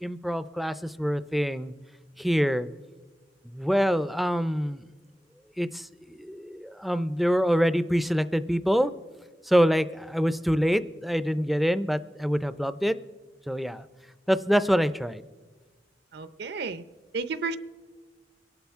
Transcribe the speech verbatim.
improv classes were a thing here, well, um, it's um, there were already pre-selected people, so like I was too late. I didn't get in, but I would have loved it. So yeah, that's that's what I tried. Okay. Thank you for